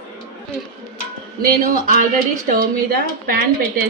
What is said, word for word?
నేను already stove మీద pan పెట్టేసి